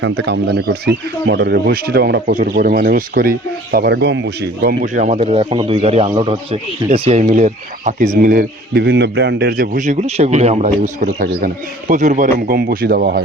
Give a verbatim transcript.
এখান থেকে আমদানি করছি। মটরের ভুসিটাও আমরা প্রচুর পরিমাণে ইউজ করি। তারপরে গম ভুসি গম ভুসি আমাদের এখনও দুই গাড়ি আনলোড হচ্ছে। এসিআই মিলের, আকিজ মিলের বিভিন্ন ব্র্যান্ডের যে ভুসিগুলো সেগুলো আমরা ইউজ করে থাকি। এখানে প্রচুর পরিমাণে গম ভুসি দেওয়া হয়।